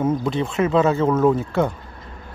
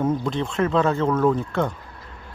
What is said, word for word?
물이 활발하게 올라오니까